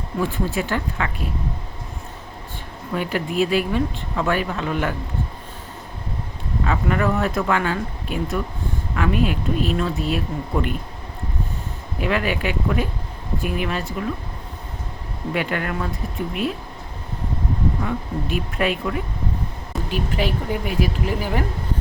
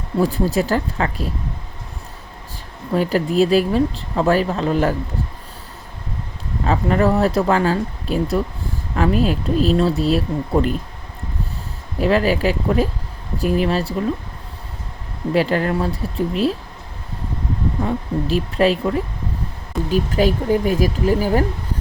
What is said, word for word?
মুচমুচেটা থাকে। এটা দিয়ে দেখবেন, সবাই ভালো লাগবে। আপনারাও হয়তো বানান, কিন্তু আমি একটু ইনো দিয়ে করি। এবার এক এক করে চিংড়ি মাছগুলো ব্যাটারের মধ্যে চুবিয়ে ডিপ ফ্রাই করে ডিপ ফ্রাই করে ভেজে তুলে নেবেন।